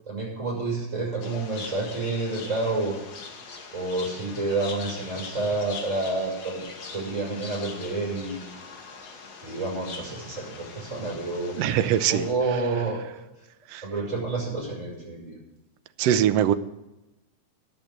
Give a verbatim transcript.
También, como tú dices, te deja como un mensaje detrás o, o si te da una enseñanza para, para tu día mañana aprender y, y, digamos, no sé si ser mejor persona, pero un Sí, poco aprovechar más la situación en definitiva. sí, sí, me gusta.